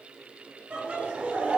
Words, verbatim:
(no speech)